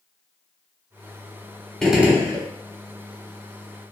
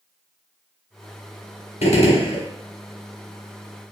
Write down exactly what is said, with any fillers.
(no speech)